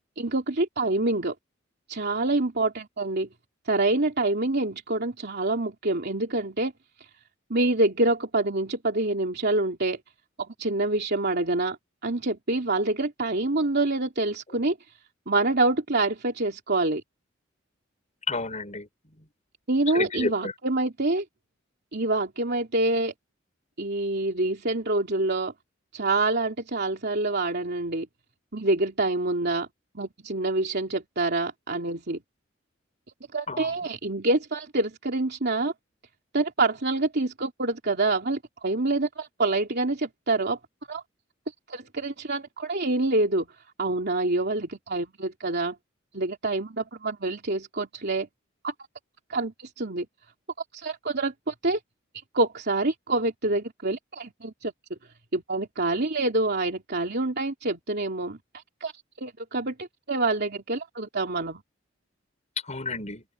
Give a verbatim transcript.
ఇంకొకటి టైమింగ్. చాలా ఇంపార్టెంట్ అండి. సరైన టైమింగ్ ఎంచుకోవడం చాలా ముఖ్యం. ఎందుకంటే, మీ దగ్గర ఒక పది నుంచి పదిహేను నిమిషాలుంటే, ఒక చిన్న విషయం అడగనా? అని చెప్పి వాళ్ళ దగ్గర టైం ఉందో లేదో తెలుసుకొని, మన డౌట్ క్లారిఫై చేసుకోవాలి. అవునండి. నేను సరిగ్గా ఈ చెప్పారు. వాక్యమైతే, ఈ వాక్యమైతే ఈ రీసెంట్ రోజుల్లో చాలా అంటే చాలా సార్లు వాడానండి. మీ దగ్గర టైం ఉందా? నాకు చిన్న విషయం చెప్తారా? అనేసి. ఆ! ఎందుకంటే ఇన్‌కేస్ వాళ్ళు తిరస్కరించినా దాన్ని పర్సనల్‌గా తీసుకోకూడదు కదా! వాళ్ళకి టైం లేదని వాళ్ళు పొలైట్‌గానే చెప్తారు. అప్పుడు మనం దాన్ని తిరస్కరించడానికి కూడా ఏం లేదు. అవునా! అయ్యో! వాళ్ళ దగ్గర టైం లేదు కదా! వాళ్ళ దగ్గర టైం ఉన్నప్పుడు మనం వెళ్లి చేసుకోవచ్చులే అన్నట్టుగా కనిపిస్తుంది. ఒక్కొక్కసారి కుదరకపోతే ఇంకొకసారి ఇంకో వ్యక్తి దగ్గరికి వెళ్లి ప్రయత్నించొచ్చు. ఇప్పుడు ఆయనకి ఖాళీ లేదు. ఆయనకి ఖాళీ ఉంటే ఆయన చెప్తునేమో. ఆయనకి ఖాళీ లేదు కాబట్టి వేరే వాళ్ళ దగ్గరికెళ్లి అడుగుతాం మనం. అవునండి.